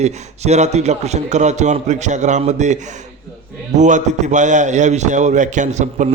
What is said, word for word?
शहरातील डॉक्टर शंकरराव चव्हाण प्रेक्षागृहामध्ये बुवा तिथे बाया या विषयावर व्याख्यान संपन्न